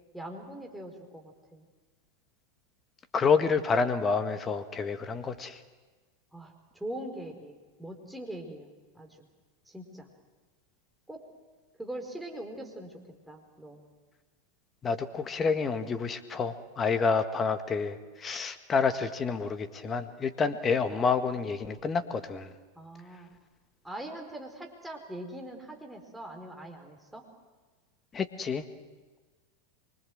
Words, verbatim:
양분이 되어줄 것 같아. 그러기를 바라는 마음에서 계획을 한 거지. 아, 좋은 계획이에요. 멋진 계획이에요. 아주. 진짜. 꼭 그걸 실행에 옮겼으면 좋겠다, 너. 나도 꼭 실행에 옮기고 싶어. 아이가 방학 때 따라줄지는 모르겠지만 일단 애 엄마하고는 얘기는 끝났거든. 아, 아이한테는 살짝 얘기는 하긴 했어? 아니면 아예 안 했어? 했지.